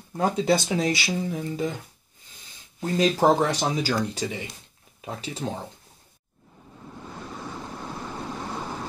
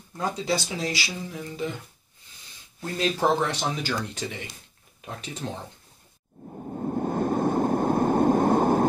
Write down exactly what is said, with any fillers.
not the destination, and uh, we made progress on the journey today. Talk to you tomorrow.